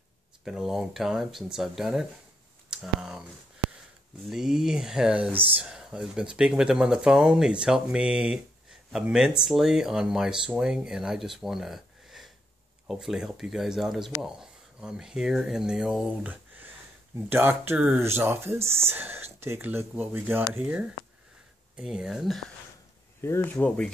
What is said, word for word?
It's been a long time since I've done it. Um, Lee has, I've been speaking with him on the phone. He's helped me immensely on my swing, and I just want to hopefully help you guys out as well. I'm here in the old doctor's office. Take a look at what we got here. And here's what we